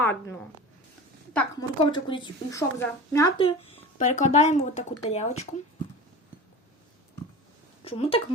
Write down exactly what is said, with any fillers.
Ладно. Так, морковчик кудись пішов за м'ятою. Перекладаємо в таку тарілочку. Чому так